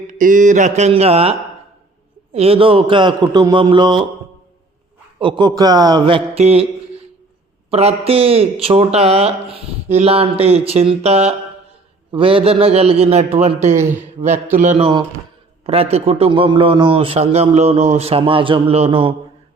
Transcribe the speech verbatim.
ఈ రకంగా ఏదో ఒక కుటుంబంలో ఒక్కొక్క వ్యక్తి ప్రతి చోట ఇలాంటి చింత వేదన కలిగినటువంటి వ్యక్తులను ప్రతి కుటుంబంలోనూ, సంఘంలోనూ, సమాజంలోనూ